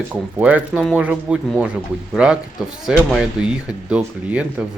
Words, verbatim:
Комплектно може бути, може бути брак, то все має доїхати до клієнта